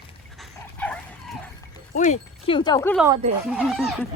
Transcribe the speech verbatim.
อุ้ยคิวเจ้าขึ้นรอเด้อ